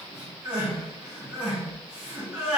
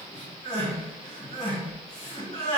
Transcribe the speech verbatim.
(no speech)